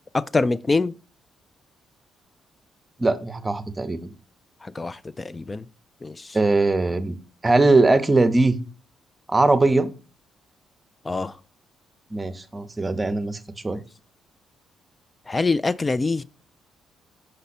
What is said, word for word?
اكتر من اتنين؟ لا، دي حاجة واحدة تقريبا. حاجة واحدة تقريبا. ماشي. آه، هل الأكلة دي عربية؟ اه. ماشي خلاص، يبقى ده أنا المسافات شوية. هل الأكلة دي